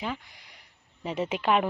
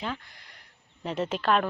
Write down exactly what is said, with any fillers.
त्या, नाही तर ते काढून